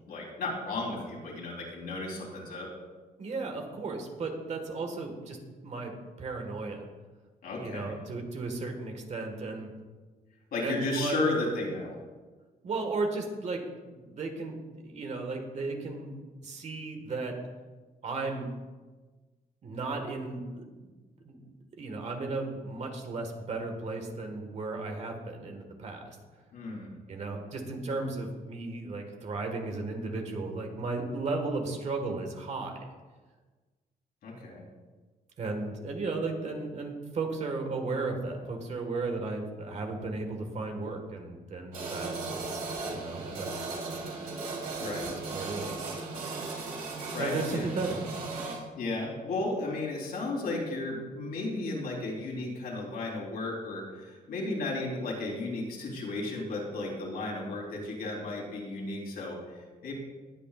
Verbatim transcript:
like, not wrong with you, but, you know, they can notice something's up? Yeah, of course, but that's also just my paranoia, you know, Okay. to to a certain extent, and Like, you're that's just why sure that they know. well, or just, like, they can, you know, like, they can see that I'm not in you know, I'm in a much less better place than where I have been in the past, Hmm. you know? Just in terms of me, like, thriving as an individual, like, my level of struggle is high. Okay. And and, you know, like, and and folks are aware of that. Folks are aware that I've I haven't been able to find work, and and that it's, you know, that's Right. that's what it is. And Right. they're sympathetic. Yeah. Well, I mean, it sounds like you're maybe in like a unique kind of line of work, or maybe not even like a unique situation, but like the line of work that you get might be unique. So maybe